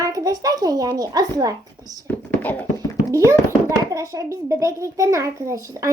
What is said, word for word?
Arkadaş derken yani asıl arkadaşı. Evet. Biliyor musunuz arkadaşlar biz bebeklikten arkadaşız.